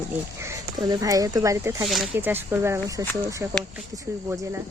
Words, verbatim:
তোমাদের ভাইয়া তো বাড়িতে থাকে না, কে চাষ করবে, আর আমার শ্বশুর সেরকম একটা কিছুই বোঝে না।